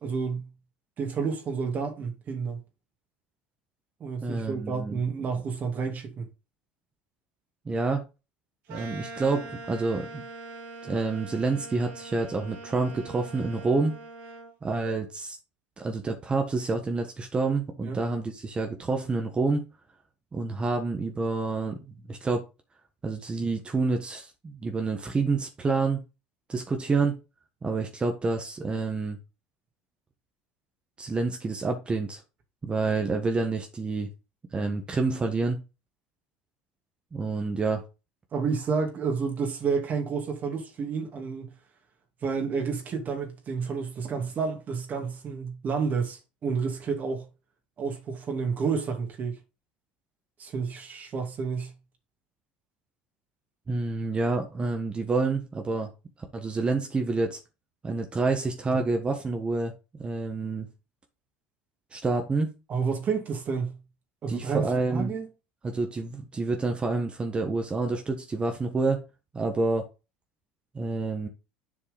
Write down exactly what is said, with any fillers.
Also den Verlust von Soldaten hindern und jetzt nicht Ähm, Soldaten nach Russland reinschicken. ja, ähm, ich glaube, also ähm, Zelensky hat sich ja jetzt auch mit Trump getroffen in Rom, als, also der Papst ist ja auch demnächst gestorben und Ja. da haben die sich ja getroffen in Rom und haben über, ich glaube, also sie tun jetzt über einen Friedensplan diskutieren, aber ich glaube, dass ähm, Zelensky das ablehnt, weil er will ja nicht die ähm, Krim verlieren und ja, Aber ich sag, also das wäre kein großer Verlust für ihn, an, weil er riskiert damit den Verlust des ganzen Land, des ganzen Landes und riskiert auch Ausbruch von dem größeren Krieg. Das finde ich schwachsinnig. hm, ja, ähm, die wollen, aber also Zelensky will jetzt eine dreißig Tage Waffenruhe ähm, starten, Aber was bringt es denn? Also die vor dreißig allem, Tage? also die, die wird dann vor allem von der U S A unterstützt, die Waffenruhe, aber ähm,